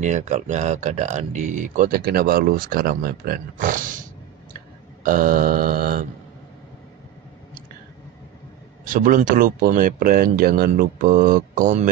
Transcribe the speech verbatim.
Ini keadaan di Kota Kinabalu sekarang, my friend. Uh, sebelum terlupa, my friend, jangan lupa komen.